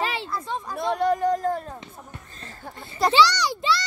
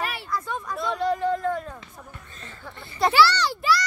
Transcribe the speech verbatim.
עזוב, עזוב. לא, לא, לא, לא. די, די.